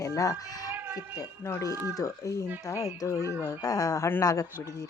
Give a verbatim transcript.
ಎಲ್ಲ ಕಿತ್ತೆ ನೋಡಿ. ಇದು ಇಂಥದ್ದು ಇವಾಗ ಹಣ್ಣಾಗಕ್ಕೆ ಬಿಡ್ದಿರಿ.